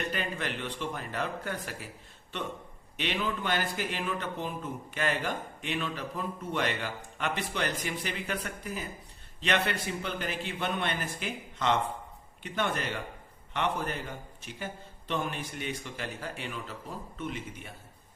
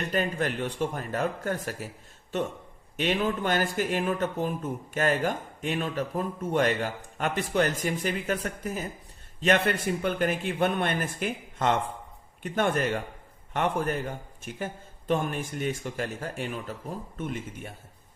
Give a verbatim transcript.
Resultant value उसको find out कर सके। तो ए नोट माइनस के ए नोट अपॉन टू क्या आएगा, ए नोट अपॉन टू आएगा। आप इसको एलसीएम से भी कर सकते हैं या फिर सिंपल करें कि वन माइनस के हाफ कितना हो जाएगा, हाफ हो जाएगा। ठीक है, तो हमने इसलिए इसको क्या लिखा, ए नोट अपॉन टू लिख दिया है।